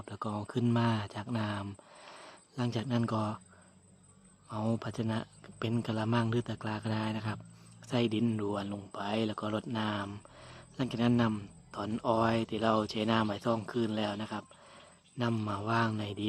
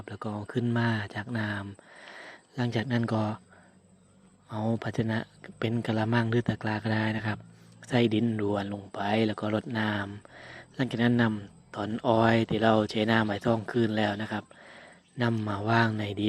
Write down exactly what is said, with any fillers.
แล้วก็ขึ้นมาจากน้ำหลังจากนั้นก็เอาภาชนะเป็นกะละมังหรือตะกร้าก็ได้นะครับใส่ดินรวนลงไปแล้วก็รดน้ำหลังจากนั้นนำตอนอ้อยที่เราใช้น้ำไว้สองคืนแล้วนะครับนำมาวางในดิน